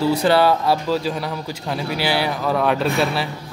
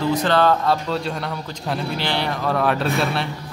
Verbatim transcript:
दूसरा अब जो है ना हम कुछ खाने पीने आए हैं और ऑर्डर करना है।